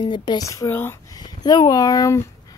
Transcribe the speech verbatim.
And the best for all, the worm.